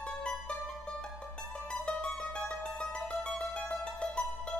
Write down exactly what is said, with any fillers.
(no speech)